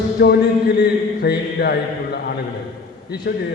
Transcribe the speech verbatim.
അപ്പോസ്തോലിക്കലി trained ആയിട്ടുള്ള ആളുകൾ ഈശോ